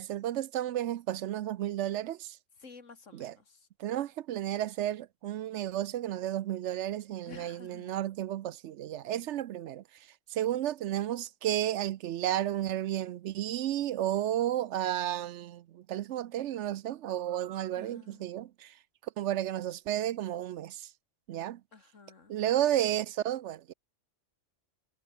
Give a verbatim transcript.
¿Cuánto está un viaje a Escocia? ¿Unos dos mil dólares? Sí, más o Ya. menos. Tenemos que planear hacer un negocio que nos dé dos mil dólares en el may- menor tiempo posible. Ya, eso es lo primero. Segundo, tenemos que alquilar un Airbnb o am, tal vez un hotel, no lo sé, o algún albergue, qué Ajá, sé yo, como para que nos hospede como un mes. ¿Ya? ajá. Luego de eso, bueno,